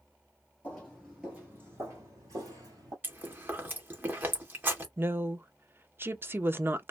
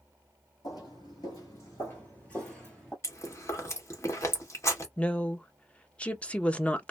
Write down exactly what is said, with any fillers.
No, Gypsy was not